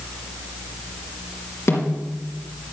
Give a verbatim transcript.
(no speech)